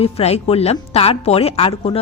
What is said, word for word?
আমি ফ্রাই করলাম। তারপরে আর কোনো